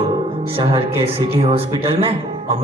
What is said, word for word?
शहर के city hospital में